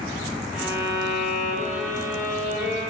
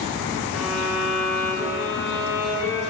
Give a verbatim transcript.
(no speech)